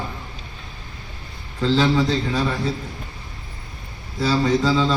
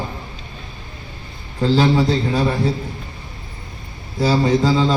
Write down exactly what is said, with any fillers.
कल्याणमध्ये घेणार आहेत. त्या मैदानाला